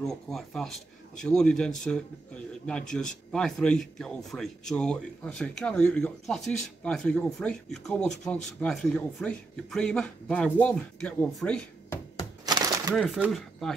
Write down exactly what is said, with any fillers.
grow quite fast. That's your loaded denser, uh, Nadgers, buy three, get one free. So I say, kind of, you've got Platties, buy three, get one free. Your cold water plants, buy three, get one free. Your Prima, buy one, get one free. Marine Food, buy